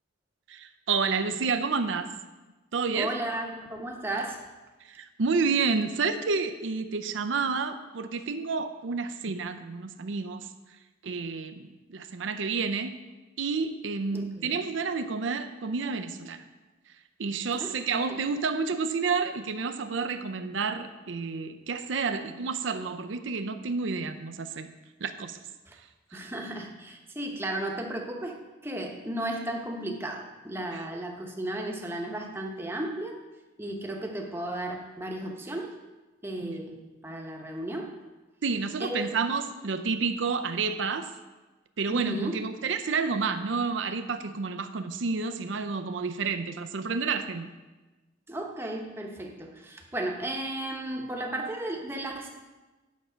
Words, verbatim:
Hola Lucía, ¿cómo andás? ¿Todo bien? Hola, ¿cómo estás? Muy bien. ¿Sabes qué? Eh, te llamaba porque tengo una cena con unos amigos eh, la semana que viene y Ok. em, tenemos ganas de comer comida venezolana. Y yo sé que a vos te gusta mucho cocinar y que me vas a poder recomendar eh, qué hacer y cómo hacerlo, porque viste que no tengo idea cómo se hacen las cosas. Sí, claro, no te preocupes que no es tan complicado. La, la cocina venezolana es bastante amplia y creo que te puedo dar varias opciones eh, para la reunión. Sí, nosotros Eh, pensamos lo típico, arepas, pero bueno, como que me Ujú. gustaría hacer algo más, no arepas que es como lo más conocido, sino algo como diferente para sorprender a la gente. Ok, perfecto. Bueno, em, por la parte de, de las